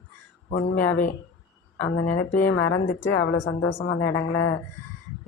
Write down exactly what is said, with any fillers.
உண்மையாகவே அந்த நினைப்பையே மறந்துட்டு அவ்வளோ சந்தோஷமாக அந்த இடங்கள